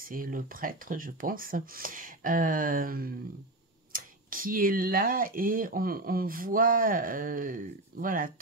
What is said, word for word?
c'est le prêtre, je pense, euh, qui est là et on, on voit, euh, voilà,